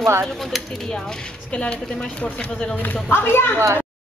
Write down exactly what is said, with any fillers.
Claro. No contexto ideal, se calhar até tem mais força a fazer ali naquele contexto.